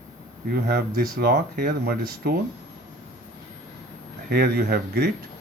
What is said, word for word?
You have this rock here, mud stone. Here you have grit.